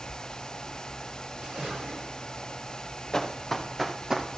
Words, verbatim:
(no speech)